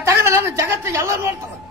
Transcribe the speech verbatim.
ಜಗತ್ತು ಎಲ್ಲರೂ ನೋಡ್ತಾರೆ.